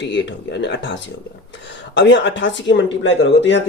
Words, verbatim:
अठासी हो गया, यानी अट्ठासी हो गया। अब यहाँ अट्ठासी की मल्टीप्लाई करोगे तो यहाँ